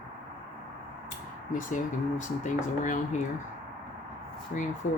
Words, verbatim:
Let me see if I can move some things around here. Three and four.